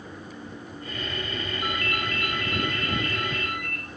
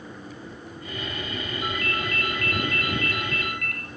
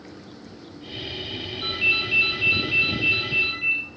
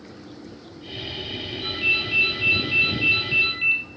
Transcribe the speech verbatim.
(no speech)